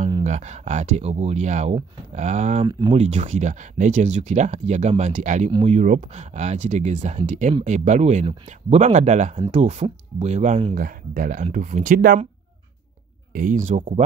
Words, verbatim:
nga ate oba oli awo um, mulijjukira naye kyenzijukira yagamba nti ali mu Europe uh, kitegeeza nti ebbaluwa eno bwebanga ddala ntuufu bwebanga ddala ntuufu nkiddamu eyinza okuba